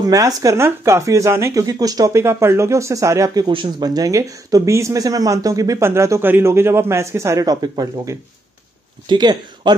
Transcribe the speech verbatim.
Maths करना काफी आसान है क्योंकि कुछ टॉपिक आप पढ़ लोगे उससे सारे आपके क्वेश्चंस बन जाएंगे। तो बीस में से मैं मानता हूं कि भी पंद्रह तो कर ही लोगे जब आप मैथ्स के सारे टॉपिक पढ़ लोगे, ठीक है। और